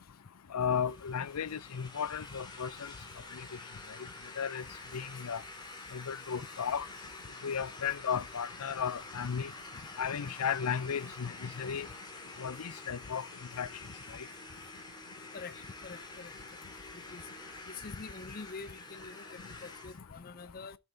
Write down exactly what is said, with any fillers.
Uh, language is important for person's communication, right? Whether it's being uh, able to talk to your friend or partner or family, having shared language necessary for these type of interactions, right? Correct, correct, correct, correct. It is. This is the only way we can, you know, get in touch with one another